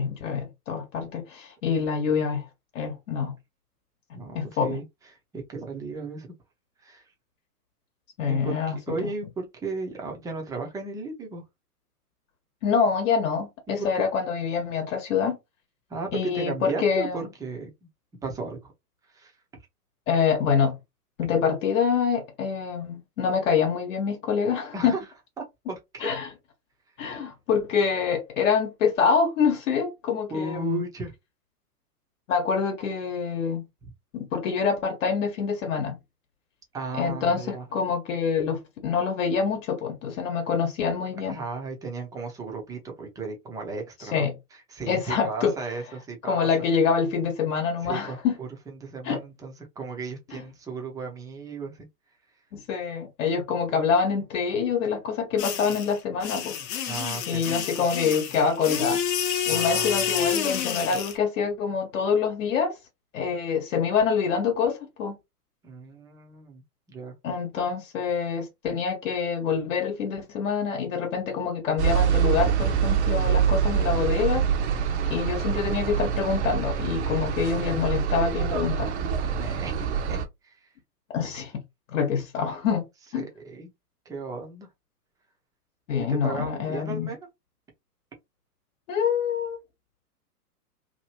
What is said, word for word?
llueve en todas partes y la lluvia es, es no, No, es fome. sí, hay que salir a veces. Sí, ¿Y por qué? así que Oye, ¿y por qué ya, ya no trabaja en el Lipi, po? no, ya no. ¿Y Eso por era qué? cuando vivía en mi otra ciudad. Ah, ¿porque te Y cambiaste o porque, porque pasó algo? eh, bueno, de partida eh, eh, no me caían muy bien mis colegas ¿Por qué? porque eran pesados, no sé, como que mm, Pucha. me acuerdo que, porque yo era part-time de fin de semana. Ah, Entonces ya. como que los, no los veía mucho, pues, entonces no me conocían muy bien. Ah, y tenían como su grupito, pues y tú eres como la extra, ¿no? Sí, Sí, sí exacto. pasa eso, sí Como la que pasa. llegaba el fin de semana Sí, nomás. pues puro fin de semana, entonces como que ellos tienen su grupo de amigos, sí. Sí, ellos como que hablaban entre ellos de las cosas que pasaban en la semana, pues. Ah, sí, Y yo así como que quedaba colgada. Y más encima que igual dentro no era algo que hacía como todos los días, eh, se me iban olvidando cosas, pues. Mm, ya. Entonces tenía que volver el fin de semana y de repente como que cambiaban de lugar, por ejemplo, las cosas en la bodega y yo siempre tenía que estar preguntando y como que a ellos les molestaba que yo preguntara. Así, re pesado. Sí, qué onda. ¿Y Sí, te no, pagaban era, bien al eran... menos?